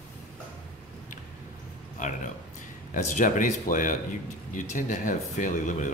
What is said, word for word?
I don't know. As a Japanese player, you you tend to have fairly limited